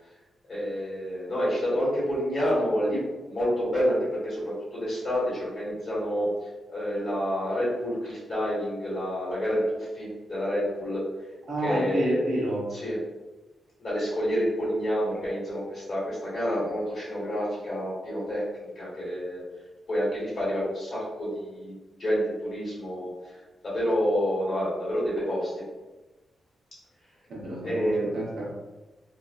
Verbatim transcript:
Eh, no, è citato anche Polignano, lì molto bene anche perché soprattutto d'estate ci organizzano eh, la Red Bull Cliff Diving, la, la gara di tuffi della Red Bull, Ah, è vero, è che vero. sì, dalle scogliere di Polignano organizzano questa, questa gara molto scenografica, pirotecnica, che poi anche lì fa arrivare un sacco di gente, di turismo, davvero, no, davvero dei bei posti. Che bello sta cosa, E, pensa.